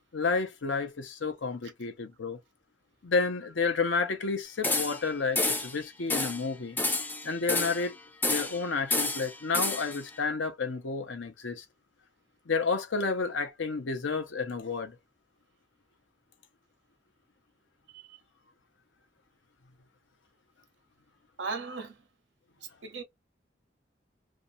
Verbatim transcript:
Life, life is so complicated, bro. Then they'll dramatically sip water like it's whiskey in a movie, and they'll narrate their own actions like, now I will stand up and go and exist. Their Oscar level acting deserves an award. And speaking